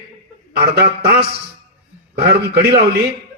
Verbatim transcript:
अर्धा तास बाहेरून कडी लावली